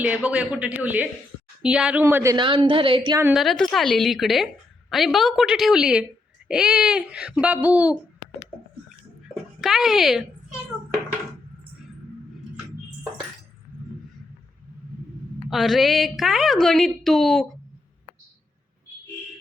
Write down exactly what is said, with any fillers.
बघूया कुठे ठेवली आहे. या रूम मध्ये ना अंधार आहे, ती अंधारातच आलेली इकडे आणि बघ कुठे ठेवली आहे. ए बाबू काय आहे? अरे काय गणित तू